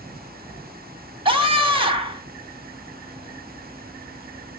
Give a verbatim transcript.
Ah!